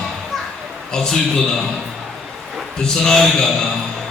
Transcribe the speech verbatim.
అసూయతోనా, పిసనారిగానా,